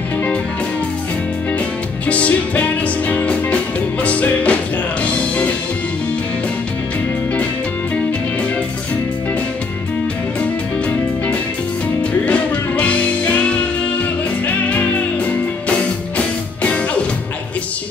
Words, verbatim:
Kiss your panties now and must stay down.